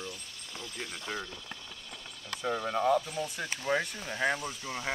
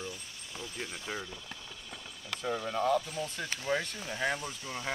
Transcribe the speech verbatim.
No getting it dirty. And so in an optimal situation, the handler's going to have